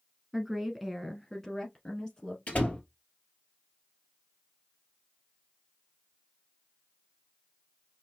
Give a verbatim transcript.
Her grave air, her direct, earnest look.